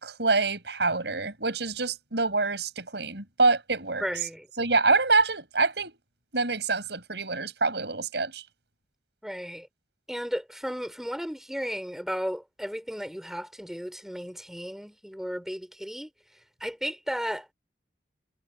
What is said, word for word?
clay powder, which is just the worst to clean, but it works. Right. So yeah, I would imagine, I think that makes sense that Pretty Litter is probably a little sketch. Right. And from from what I'm hearing about everything that you have to do to maintain your baby kitty, I think that